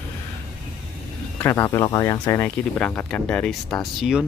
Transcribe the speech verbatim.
Kereta api lokal yang saya naiki diberangkatkan dari stasiun